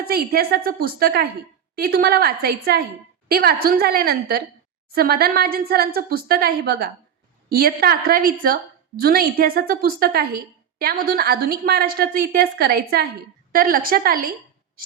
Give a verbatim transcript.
इतिहासाचं पुस्तक आहे ते तुम्हाला वाचायचं आहे. ते वाचून झाल्यानंतर समाधान महाजन सरांचं पुस्तक आहे बघा, इयत्ता अकरावीचं जुनं इतिहासाचं पुस्तक आहे, त्यामधून आधुनिक महाराष्ट्राचा इतिहास करायचा आहे. तर लक्षात आले?